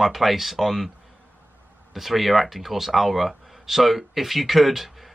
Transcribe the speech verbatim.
my place on the three-year acting course at Alra. So if you could